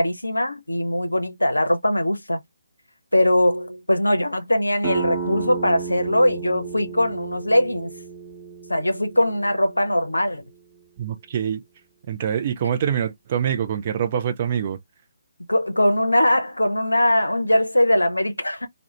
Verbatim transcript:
carísima y muy bonita, la ropa me gusta, pero pues no, yo no tenía ni el recurso para hacerlo y yo fui con unos leggings, o sea, yo fui con una ropa normal. Ok. Entonces, ¿y cómo terminó tu amigo? ¿Con qué ropa fue tu amigo? Con, con una, con una, un jersey de la América.